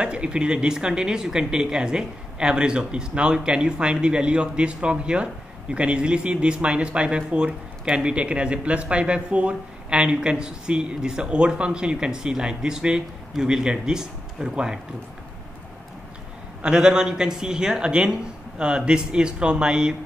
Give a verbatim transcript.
If it is a discontinuous, you can take as a average of this. Now can you find the value of this from here? You can easily see this minus pi by four can be taken as a plus pi by four, and you can see this odd function, you can see like this way, you will get this required truth. Another one you can see here again, uh, this is from my